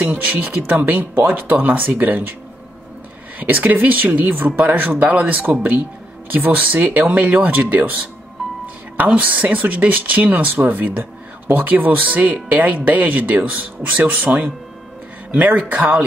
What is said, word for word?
sentir que também pode tornar-se grande. Escrevi este livro para ajudá-lo a descobrir que você é o melhor de Deus. Há um senso de destino na sua vida, porque você é a ideia de Deus, o seu sonho. Mary Cowley